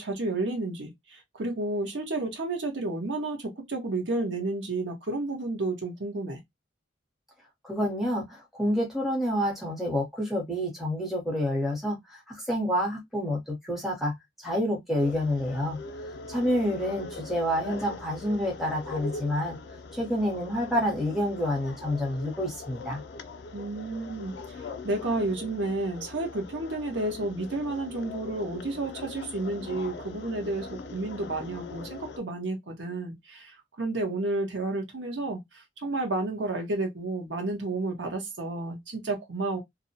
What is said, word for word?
자주 열리는지, 그리고 실제로 참여자들이 얼마나 적극적으로 의견을 내는지 나 그런 부분도 좀 궁금해. 그건요, 공개 토론회와 정책 워크숍이 정기적으로 열려서 학생과 학부모 또 교사가 자유롭게 의견을 내요. 참여율은 주제와 현장 관심도에 따라 다르지만 최근에는 활발한 의견 교환이 점점 늘고 있습니다. 음, 내가 요즘에 사회 불평등에 대해서 믿을 만한 정보를 어디서 찾을 수 있는지 그 부분에 대해서 고민도 많이 하고 생각도 많이 했거든. 그런데 오늘 대화를 통해서 정말 많은 걸 알게 되고 많은 도움을 받았어. 진짜 고마워.